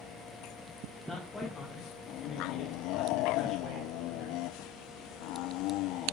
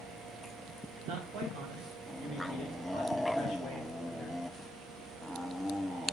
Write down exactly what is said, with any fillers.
Not quite honest.